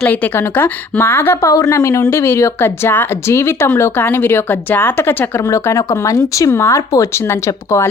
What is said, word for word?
ఉన్నట్లయితే కనుక మాఘ పౌర్ణమి నుండి వీరి యొక్క జా జీవితంలో కానీ వీరి యొక్క జాతక చక్రంలో కానీ ఒక మంచి మార్పు వచ్చిందని చెప్పుకోవాలి.